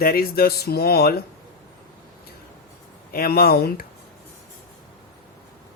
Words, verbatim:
that is the small amount